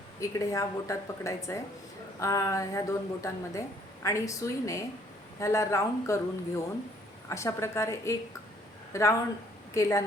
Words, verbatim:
इकडे ह्या बोटात पकडायचं आहे, ह्या दोन बोटांमध्ये, आणि सुईने ह्याला राऊंड करून घेऊन अशा प्रकारे एक राऊंड केल्यानंतर